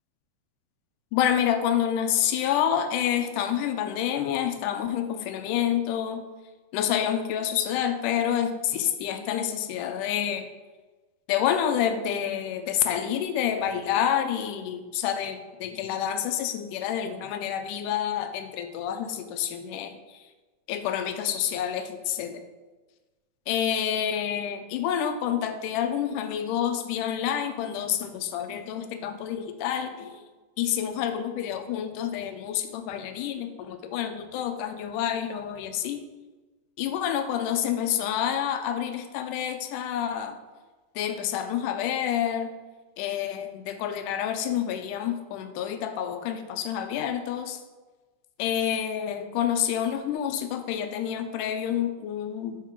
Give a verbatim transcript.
Bueno, mira, cuando nació, eh, estábamos en pandemia, estábamos en confinamiento, no sabíamos qué iba a suceder, pero existía esta necesidad de, de bueno, de, de- de salir y de bailar y, o sea, de, de que la danza se sintiera de alguna manera viva entre todas las situaciones económicas, sociales, etcétera. Eh, y bueno, contacté a algunos amigos vía online cuando se empezó a abrir todo este campo digital. Hicimos algunos videos juntos de músicos bailarines, como que bueno, tú tocas, yo bailo y así. Y bueno, cuando se empezó a abrir esta brecha de empezarnos a ver, eh, de coordinar a ver si nos veíamos con todo y tapabocas en espacios abiertos, eh, conocí a unos músicos que ya tenían previo un, un